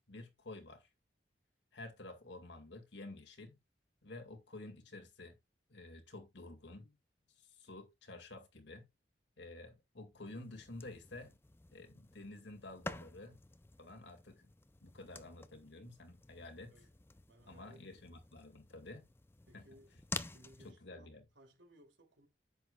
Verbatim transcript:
bir koy var. Her taraf ormanlık, yemyeşil ve o koyun içerisi e, çok durgun, su, çarşaf gibi. E, o koyun dışında ise e, denizin dalgaları falan, artık bu kadar anlatabiliyorum. Sen hayal et ama yaşamak lazım tabii. Peki, Çok güzel bir yer. taşlı mı yoksa kum?